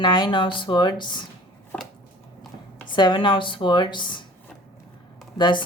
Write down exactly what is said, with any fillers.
nine of swords, seven of swords, the